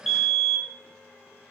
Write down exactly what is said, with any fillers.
(no speech)